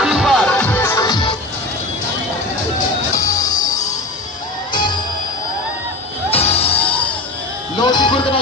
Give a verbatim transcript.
Lo